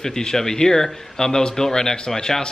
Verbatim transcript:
fifty Chevy here um, that was built right next to my chassis.